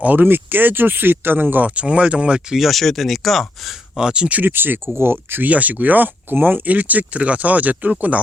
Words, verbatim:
얼음이 깨질 수 있다는 거 정말 정말 주의하셔야 되니까 어, 진출입 시 그거 주의하시고요. 구멍 일찍 들어가서 이제 뚫고 나오